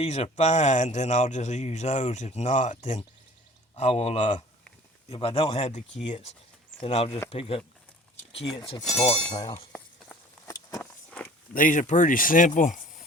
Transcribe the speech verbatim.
these are fine, then I'll just use those. If not, then I will, uh, if I don't have the kits, then I'll just pick up kits at the parts house. These are pretty simple.